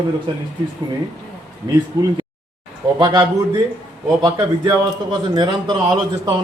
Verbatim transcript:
మీరు ఒకసారి లిస్ట్ తీసుకుని మీ స్కూల్ నుంచి ఓ పక్క అభివృద్ధి ఓ పక్క విద్యా వ్యవస్థ కోసం నిరంతరం ఆలోచిస్తా